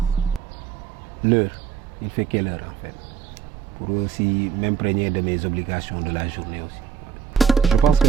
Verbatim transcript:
L'heure, il fait quelle heure en fait? Pour aussi m'imprégner de mes obligations de la journée aussi. Je pense que